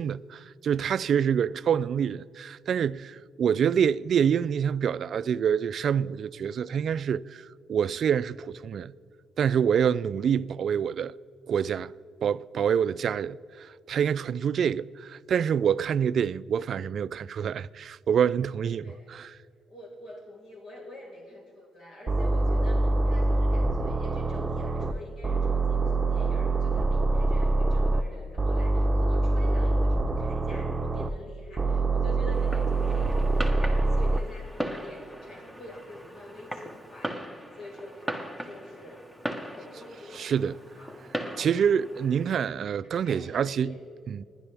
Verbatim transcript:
的，就是他其实是个超能力人，但是我觉得猎猎鹰你想表达的这个这个山姆这个角色，他应该是我虽然是普通人，但是我也要努力保卫我的国家，保保卫我的家人，他应该传递出这个。但是我看这个电影，我反而是没有看出来，我不知道您同意吗？我我同意，我也我也没看出来，而且我觉得他就是感觉，也这整体来说应该是超级英雄电影，就他离开这样一个正常人，然后来可能穿上一个什么铠甲，然后变得厉害，我就觉得可能就是这样，所以大家可能也产生不了这种漫威情怀，所以说可能就是是的。其实您看，呃，钢铁侠其实，嗯。